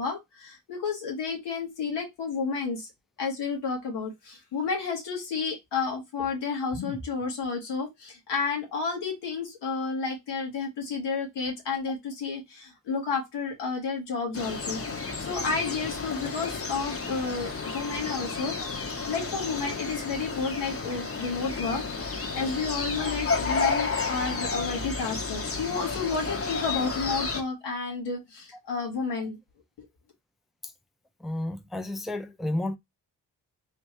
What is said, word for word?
work, because they can see, like for women's, as we'll talk about, women has to see uh, for their household chores also, and all the things, uh, like they they have to see their kids, and they have to see, look after uh, their jobs also. So I guess so, because of uh, women also, like for women it is very good, like uh, remote work, as we all know, like women are uh, multitaskers. You also, what do you think about remote work and uh, women? Mm, as you said, remote